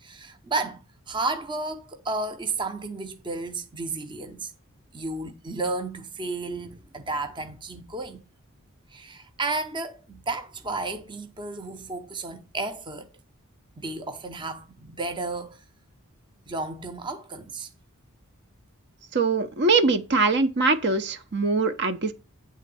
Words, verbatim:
But hard work uh, is something which builds resilience. You learn to fail, adapt, and keep going. And uh, that's why people who focus on effort, they often have better long-term outcomes. So maybe talent matters more at this